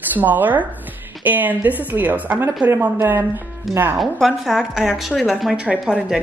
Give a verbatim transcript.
smaller. And this is Leo's. I'm gonna put him on them now. Fun fact, I actually left my tripod in Denny's